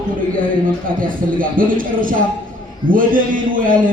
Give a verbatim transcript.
ወደ እግዚአብሔር መምጣት ያስፈልጋል። በመጨረሻ ወደ እኔ ኑ ያለ